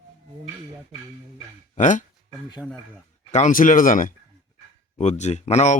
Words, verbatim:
হ্যাঁ কাউন্সিলর জানে বুঝছি মানে